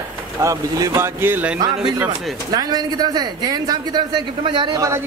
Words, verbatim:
बिजली विभाग की लाइनमैन की तरफ से लाइनमैन की तरफ से जैन साहब की तरफ से गिफ्ट में जा रही है बालाजी।